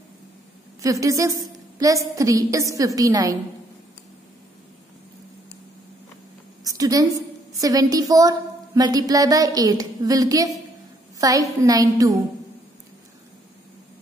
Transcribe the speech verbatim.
fifty-six plus three is fifty-nine. Students, seventy-four multiplied by eight will give five hundred ninety-two.